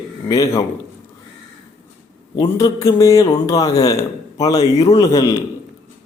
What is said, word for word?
மேகம். ஒன்றுக்கு மேல் ஒன்றாக பல இருள்கள்